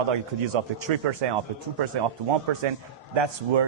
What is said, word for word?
It could use up to three percent, up to two percent, up to one percent. That's where